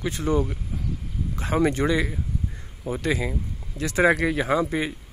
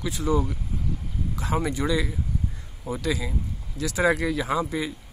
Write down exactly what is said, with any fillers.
कुछ लोग गाँव में जुड़े होते हैं। जिस तरह के यहाँ पे